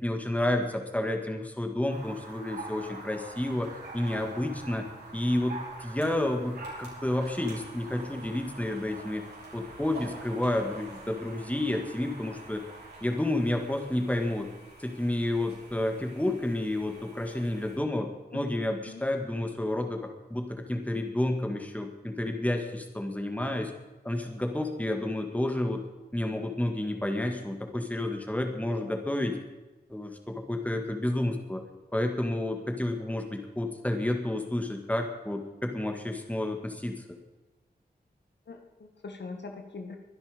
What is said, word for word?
Мне очень нравится обставлять им свой дом, потому что выглядит всё очень красиво и необычно. И вот я вот как-то вообще не с не хочу делиться, наверно, этими вот хобби, скрываю от дру от друзей, от семьи, потому что я думаю, меня просто не поймут. С этими вот, э, фигурками и вот украшениями для дома многие меня посчитают, думаю, своего рода как будто каким-то ребенком еще, каким-то ребячничеством занимаюсь. А насчет готовки, я думаю, тоже вот меня могут многие не понять, что вот такой серьезный человек может готовить, э, что какое-то это безумство. Поэтому вот хотелось бы, может быть, какого-то совета услышать, как вот к этому вообще всему относиться. М, слушай, ну у тебя такие др